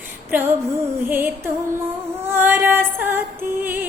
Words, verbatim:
प्रभु हे तुम